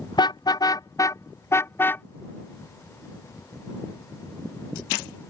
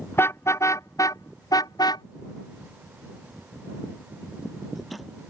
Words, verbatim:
(no speech)